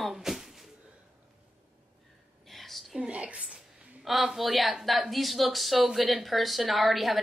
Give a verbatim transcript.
Um, nasty. Next. Um, well, yeah, that these look so good in person. I already have a